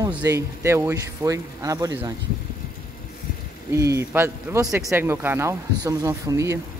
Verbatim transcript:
Usei até hoje foi anabolizante. E para você que segue meu canal, somos uma família.